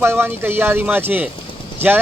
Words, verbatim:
પડવાની તૈયારીમાં છે.